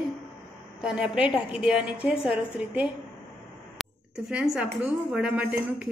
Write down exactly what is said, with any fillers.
તો આને આપણે ઢાંકી દેવાની છે સરસ રીતે। તો ફ્રેન્ડ્સ આપણું વડા માટેનું